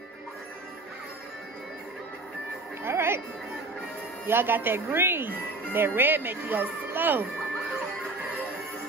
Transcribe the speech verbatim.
All right. Y'all got that green. That red make you go slow.